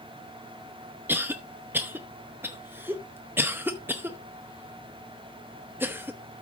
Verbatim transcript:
(no speech)